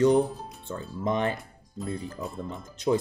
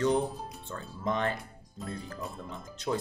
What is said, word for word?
your, sorry, my movie of the month choice.